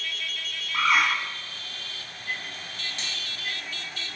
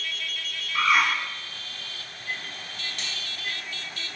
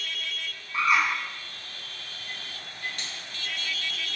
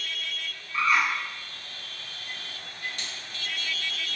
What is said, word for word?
(no speech)